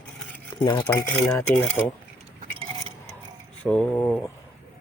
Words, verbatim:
Pinapantay natin na to. So